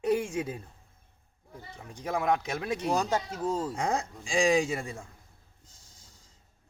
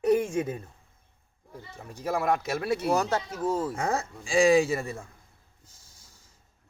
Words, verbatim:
এই যে দেন আমি কি গেলাম আমার আটকে আলবেন নাকি কোন আটকিব হ্যাঁ এই যে না দিলাম